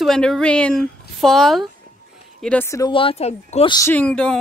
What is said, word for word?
when the rain fall, you just see the water gushing down.